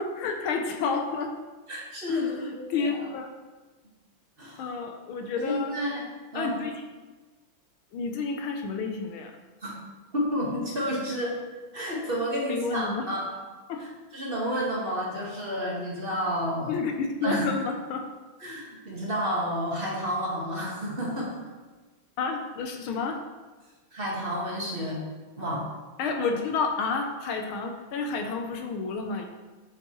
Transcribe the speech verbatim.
太巧了，是天呐。呃，我觉得，现在呃，你最近你最近看什么类型的呀？就是怎么跟可以你问吗？讲呢？就是能问的吗？就是你知道，你知道海棠网吗？啊，那是什么？海棠文学网。哎，我知道啊，海棠，但是海棠不是无了吗？